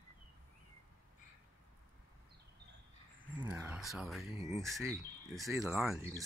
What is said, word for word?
Yeah, that's all you can see. You see the lines. You can